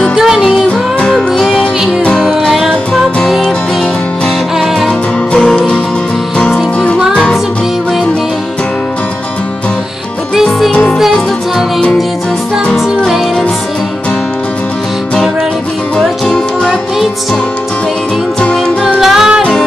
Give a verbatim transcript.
go anywhere with you, and I'll probably be angry if you want to be with me. But these things, there's no telling, you just have to wait and see. I'd rather be working for a paycheck